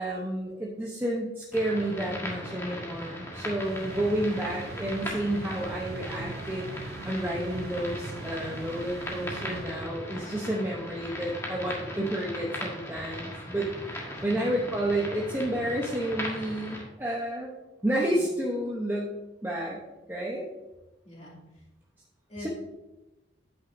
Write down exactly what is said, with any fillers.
Um, it doesn't scare me that much anymore. So going back and seeing how I reacted on riding those uh, roller coaster now is just a memory that I want to forget sometimes. But when I recall it, it's embarrassingly uh, nice to look back, right? Yeah. So, It